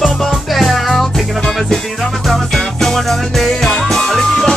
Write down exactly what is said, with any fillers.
Boom, boom, down. Taking up on my cities, on my stomach, sound. Someone on the day.